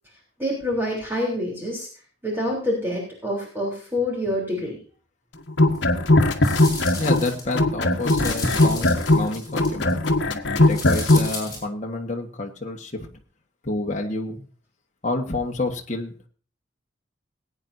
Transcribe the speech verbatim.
They provide high wages without the debt of a four year degree. Yeah, that path offers a strong economic argument. It requires a fundamental cultural shift to value all forms of skilled